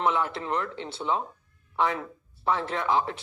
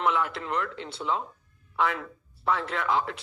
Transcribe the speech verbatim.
a Latin word, insula, and pancreas. It's